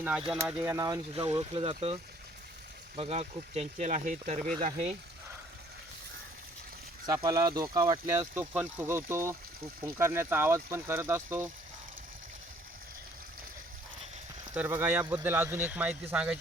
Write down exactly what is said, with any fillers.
नाजा नाजा या नावाने सुद्धा ओळखलं जातं। बघा खूप चंचल आहे, तरबेज आहे। सापाला धोका वाटल्यास तो फण फुगवतो, खूप फुंकारण्याचा आवाज पण करत असतो। तर बघा याबद्दल अजून एक माहिती सांगायची